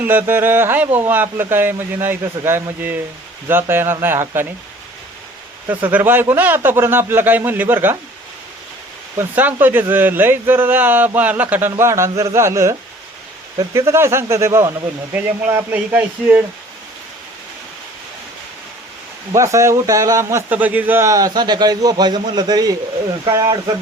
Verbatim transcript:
तर हाय बाबा आपलं काय म्हणजे नाही तसं काय म्हणजे जाता येणार नाही हक्काने. तसं तर बायको नाही आतापर्यंत आपल्याला काय म्हणली बरं का, पण सांगतोय त्याचं लय जर लखाटान भांडण जर झालं तर त्याचं काय सांगतं ते भावानं बोलणं. त्याच्यामुळं आपलं ही काय शेड बसाय उठायला मस्तपैकी संध्याकाळी झोपायचं म्हणलं तरी काय अडचण